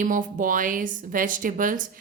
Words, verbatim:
name of boys, vegetables.